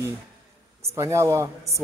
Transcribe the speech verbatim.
i wspaniała